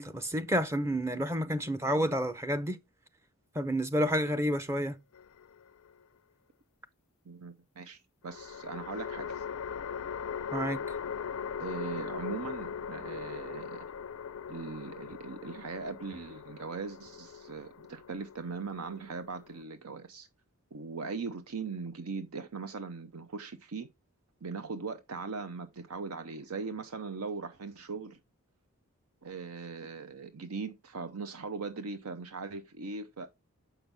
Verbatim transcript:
بس يمكن عشان الواحد ما كانش متعود على الحاجات دي، فبالنسبة له حاجة غريبة شوية. مم، ماشي، بس انا هقول لك حاجه. معاك. آه، عموما آه، ال- ال- ال- الحياه قبل الجواز بتختلف تماما عن الحياه بعد الجواز. واي روتين جديد احنا مثلا بنخش فيه بناخد وقت على ما بنتعود عليه. زي مثلا لو رايحين شغل آه، جديد، فبنصحى له بدري، فمش عارف ايه،